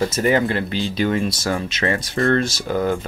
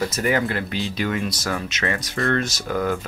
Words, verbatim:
But today I'm going to be doing some transfers of